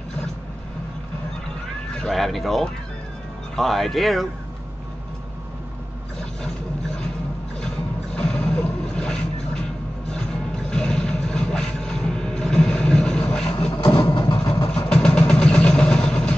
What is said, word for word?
Do I have any gold? I do.